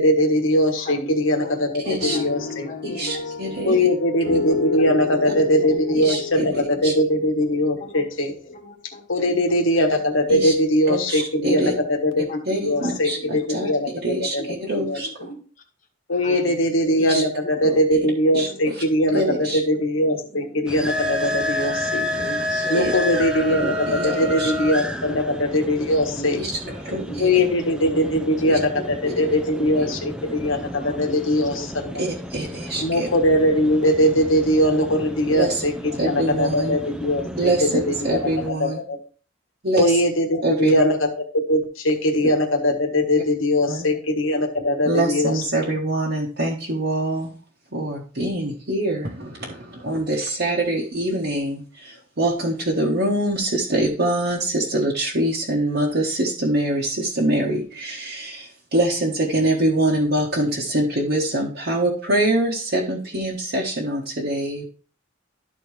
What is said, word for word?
Dios, quería la cata de Dios, oye, quería la cata de Dios, la cata de Dios, oye, quería la cata de Dios, quería la cata de Dios, quería la cata de Dios, oye, quería la cata de Dios, quería la cata de Dios, quería la cata de Dios, loco de la cata de Dios, la cata de Dios, oye, quería la cata de Dios, quería la cata de Dios, no poder de Dios, no por Dios, quería la cata de Dios, blessings everyone, oye, quería la cata de quería la cata de Dios, quería la cata de Dios. Blessings everyone, and thank you all for being here on this Saturday evening. Welcome to the room, Sister Yvonne, Sister Latrice, and Mother, Sister Mary, Sister Mary. Blessings again, everyone, and welcome to Simply Wisdom Power Prayer, seven p.m. session on today.